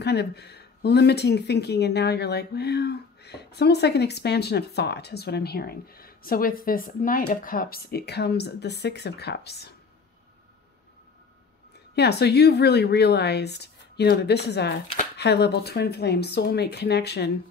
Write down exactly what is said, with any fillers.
kind of limiting thinking, and now you're like, well, it's almost like an expansion of thought is what I'm hearing. So with this Knight of Cups, it comes the Six of Cups. Yeah, so you've really realized, you know, that this is a high-level twin flame soulmate connection,